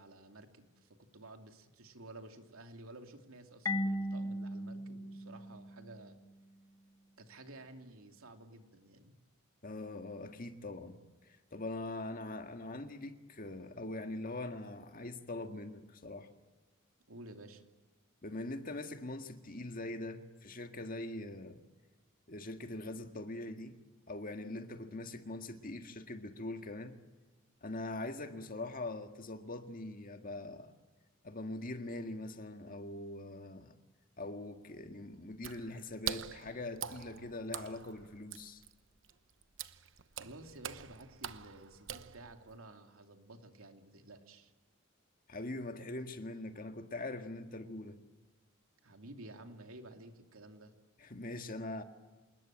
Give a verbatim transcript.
على مركب، فكنت بقعد بالست شهور ولا بشوف اهلي ولا بشوف ناس اصلا من الطقم اللي على المركب. الصراحه حاجه كانت حاجه يعني صعبه جدا يعني. آه، آه، اكيد طبعا. طب انا انا انا عندي ليك، آه، او يعني اللي هو انا عايز طلب منك صراحة. قول يا باشا. بما ان انت ماسك منصب تقيل زي ده في شركة زي آه، شركة الغاز الطبيعي دي، او يعني اللي انت كنت ماسك منصب تقيل في شركة بترول كمان، انا عايزك بصراحة تظبطني ابقى ابقى مدير مالي مثلا، او آه، او ك- يعني مدير الحسابات، حاجة تقيلة كده لها علاقة بالفلوس. خلاص يا باشا، ابعت لي السي في بتاعك وانا هظبطك يعني، ما تقلقش. حبيبي ما تحرمش منك، انا كنت عارف ان انت رجولة. حبيبي يا عم، عيب عليك الكلام ده. ماشي. انا